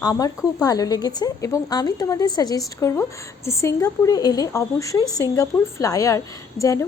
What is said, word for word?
আমার খুব ভালো লেগেছে এবং আমি তোমাদের সাজেস্ট করব যে সিঙ্গাপুরে এলে অবশ্যই সিঙ্গাপুর ফ্লায়ার যেন